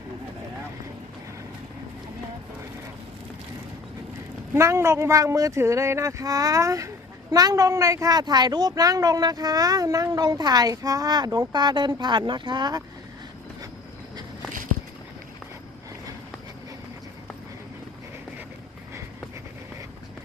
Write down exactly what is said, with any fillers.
นั่งลงวางมือถือเลยนะคะนั่งลงเลยค่ะถ่ายรูปนั่งลงนะคะนั่งลงถ่ายค่ะดวงตาเดินผ่านนะคะ